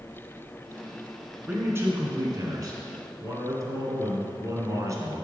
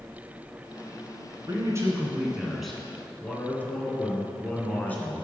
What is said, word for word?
Bring me two complete dinners, one Earth-Mode and one Mars-Mode.